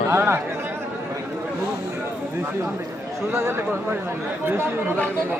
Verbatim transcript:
বেশি